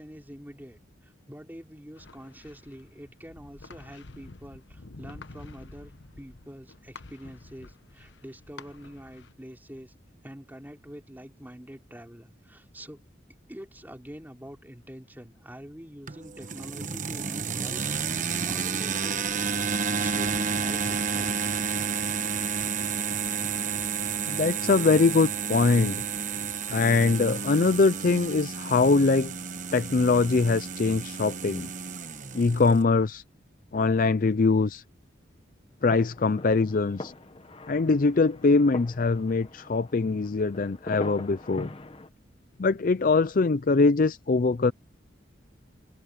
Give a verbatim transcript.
is immediate, but if used consciously, it can also help people learn from other people's experiences, discover new i- places, and connect with like minded travelers. So, it's again about intention. Are we using technology to enhance life, or is it replacing life itself? That's a very good point. And uh, another thing is how like technology has changed shopping, e-commerce, online reviews, price comparisons, and digital payments have made shopping easier than ever before. But it also encourages over